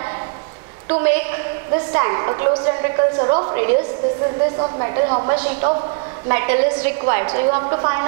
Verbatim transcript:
To make this stand, a closed cylindrical serve of radius, this is this of metal, how much sheet of metal is required? So you have to find